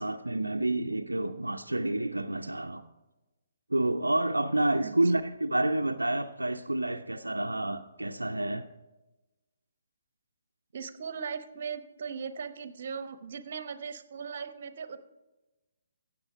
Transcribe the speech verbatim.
साथ में मैं भी एक मास्टर डिग्री करना चाह रहा हूँ। तो और अपना स्कूल अच्छा। लाइफ के बारे में बताया, आपका स्कूल लाइफ कैसा रहा, कैसा है? स्कूल लाइफ में तो ये था कि जो जितने मजे स्कूल लाइफ में थे